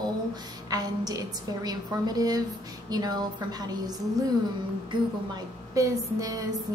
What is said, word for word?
and it's very informative, you know, from how to use Loom, Google My Business,